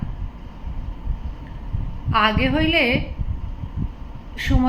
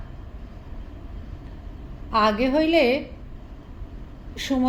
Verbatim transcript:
আগে হইলে সময়